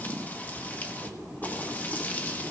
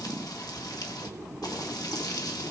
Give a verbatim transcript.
(no speech)